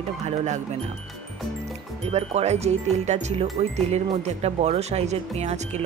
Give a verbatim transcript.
এটা ভালো লাগবে না। এবার কড়াই যেই তেলটা ছিল ওই তেলের মধ্যে একটা বড় সাইজের পেঁয়াজকে